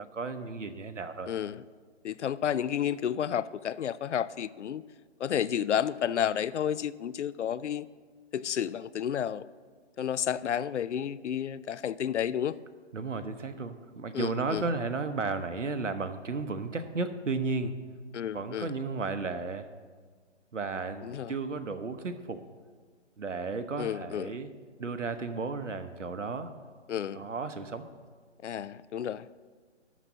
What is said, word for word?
Nó có những gì như thế nào rồi? Ừm, thì thông qua những cái nghiên cứu khoa học của các nhà khoa học thì cũng có thể dự đoán một phần nào đấy thôi, chứ cũng chưa có cái thực sự bằng chứng nào cho nó xác đáng về cái cái các hành tinh đấy, đúng không? Đúng rồi, chính xác luôn. Mặc dù Ừm, nói ừm, có thể nói bà hồi nãy á là bằng chứng vững chắc nhất, tuy nhiên ừm, vẫn có ừm, những ngoại lệ và đúng rồi. chưa có đủ thuyết phục để có Ừm, ừm, thể đưa ra tuyên bố rằng chỗ đó ừm, có sự sống. à, đúng rồi.